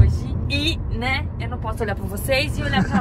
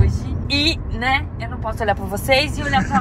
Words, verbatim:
hoje. E, né, eu não posso olhar pra vocês e olhar pra